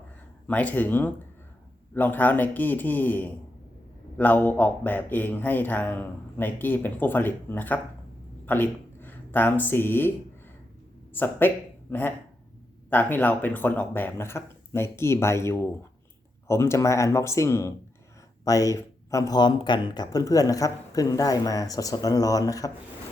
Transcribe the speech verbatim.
หมายถึงรองเท้า Nike ที่เราออกแบบเองให้ทาง Nike เป็นผู้ผลิตนะครับผลิตตามสีสเปคนะฮะตามที่เราเป็นคนออกแบบนะครับ Nike by You ผมจะมา Unboxing ไปพร้อมๆกันกับเพื่อนๆนะครับเพิ่งได้มาสดๆร้อนๆนะครับ